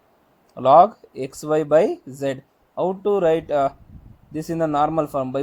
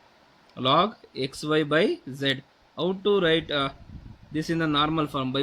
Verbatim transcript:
log xy by z. How to write uh, this in the normal form? By